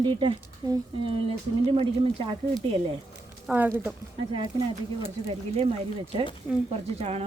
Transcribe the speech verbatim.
വേണ്ടിയിട്ട് സിമെന്റ് മേടിക്കുമ്പോൾ ചാക്ക് കിട്ടിയല്ലേ? ആ കിട്ടും. ആ ചാക്കിനകത്തേക്ക് കുറച്ച് കരികിലേ മരി വെച്ച് കുറച്ച് ചാണകം